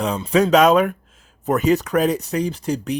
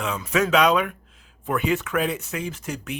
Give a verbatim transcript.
Um, Finn Balor, for his credit, seems to be